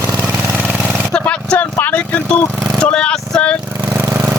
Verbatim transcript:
দেখতে পাচ্ছেন পানি কিন্তু চলে আসছে।